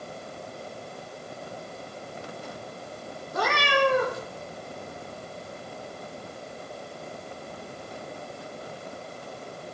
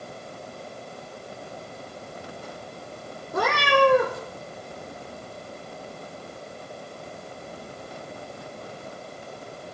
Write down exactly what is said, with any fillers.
(no speech)